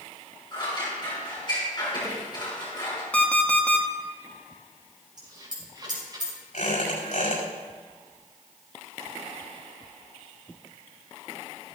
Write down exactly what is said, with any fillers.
(no speech)